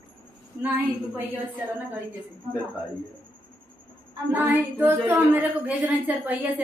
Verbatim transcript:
नहीं तू पहिया से चला ना गाड़ी जैसे नहीं दोस्तों मेरे को भेज रहे हैं चार पहिया से।